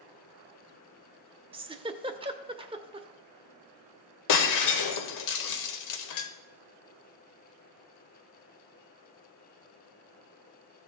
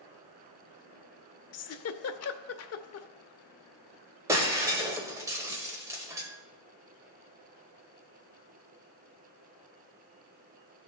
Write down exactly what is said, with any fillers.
(no speech)